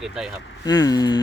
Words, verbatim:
เกิดได้ครับอืม